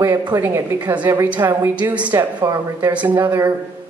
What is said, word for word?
way of putting it, because every time we do step forward, there's another